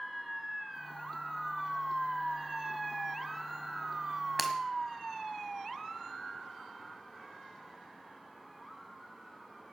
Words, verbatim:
(no speech)